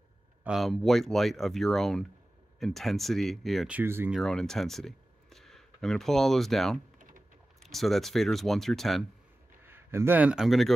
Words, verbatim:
um, white light of your own intensity, you know, choosing your own intensity. I'm going to pull all those down. So that's faders one through ten. And then I'm going to go